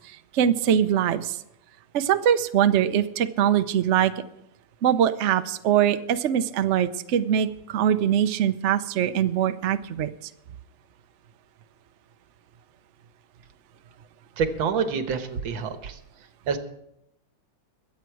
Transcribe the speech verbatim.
can save lives. I sometimes wonder if technology like mobile apps or S M S alerts could make coordination faster and more accurate. Technology definitely helps,